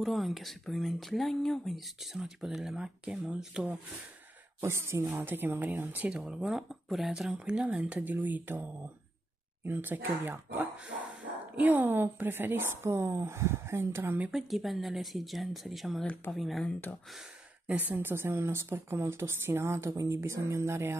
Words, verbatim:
anche sui pavimenti in legno, quindi ci sono tipo delle macchie molto ostinate che magari non si tolgono, oppure tranquillamente diluito in un secchio di acqua. Io preferisco entrambi, poi dipende dalle esigenze, diciamo, del pavimento, nel senso se è uno sporco molto ostinato, quindi bisogna andare a